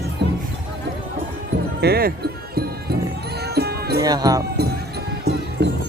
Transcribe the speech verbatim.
คือเนี่ยครับ